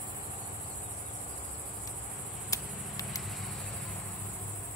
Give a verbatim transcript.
(no speech)